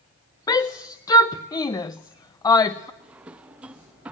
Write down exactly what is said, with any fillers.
Mister Penis, I